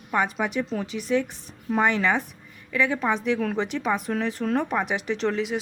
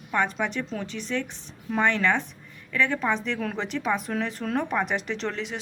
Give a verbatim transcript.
পাঁচ পাঁচে পঁচিশ এক্স মাইনাস, এটাকে পাঁচ দিয়ে গুণ করছি, পাঁচ শূন্য শূন্য, পাঁচ আষ্টে চল্লিশে